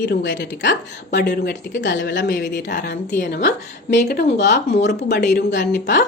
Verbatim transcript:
ඉරුඟ ඇට ටිකක් බඩ ඉරුඟ ඇට ටික ගලවලා මේ විදිහට අරන් තියනවා. මේකට හුඟක් මෝරපු බඩ ඉරුඟ ගන්න එපා.